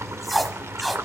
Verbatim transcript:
(no speech)